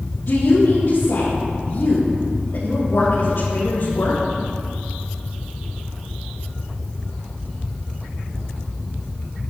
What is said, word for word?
Do you mean to say, you, that your work is a traitor's work?